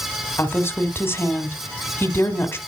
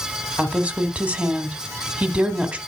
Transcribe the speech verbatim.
Hawkins waved his hand. He dared not